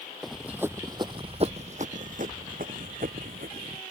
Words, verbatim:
(no speech)